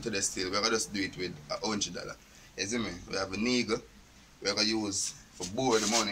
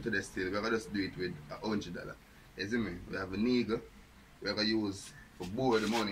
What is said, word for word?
to the steel, we're going to just do it with a hundred dollars. You see me? We have an eagle, we're going to use for borrow the money.